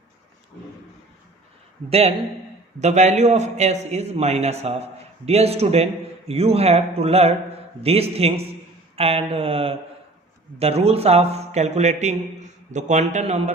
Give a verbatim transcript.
Then the value of s is minus half. Dear student, you have to learn these things and uh, the rules of calculating the quantum number